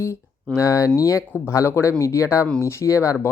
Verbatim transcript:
নিয়ে খুব ভালো করে মিডিয়াটা মিশিয়ে আর